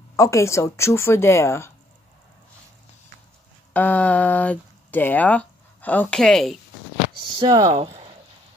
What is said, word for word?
Okay, so truth or dare? Uh, dare? Okay, so